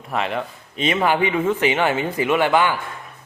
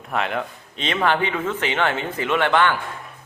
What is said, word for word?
ถ่ายแล้วอีมพาพี่ดูชุดสีหน่อยมีชุดสีรุ่นอะไรบ้าง